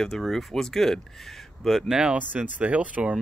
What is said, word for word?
of the roof was good. But now, since the hailstorm